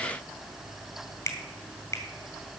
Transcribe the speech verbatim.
(no speech)